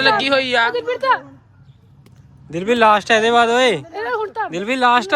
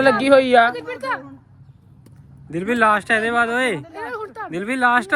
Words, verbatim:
ਲੱਗੀ ਹੋਈ ਆ ਦਿਲ ਵੀ ਲਾਸਟ ਹੈ ਇਹਦੇ ਬਾਅਦ ਓਏ ਦਿਲ ਵੀ ਲਾਸਟ